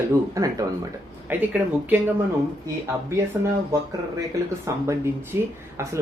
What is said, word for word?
అని అంటాం అనమాట. అయితే ఇక్కడ ముఖ్యంగా మనం ఈ అభ్యసన వక్రరేఖలకు సంబంధించి అసలు